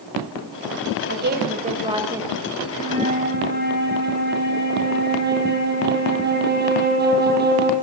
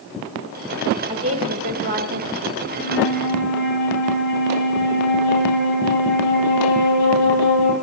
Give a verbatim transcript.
I gave him a good rocket.